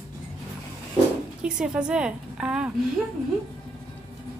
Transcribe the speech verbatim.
O que, que você ia fazer? Ah.